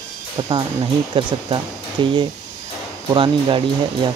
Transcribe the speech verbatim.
पता नहीं कर सकता कि ये पुरानी गाड़ी है या